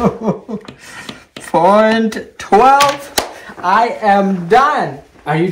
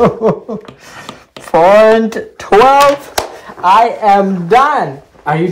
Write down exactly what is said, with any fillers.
Point twelve. I am done. Are you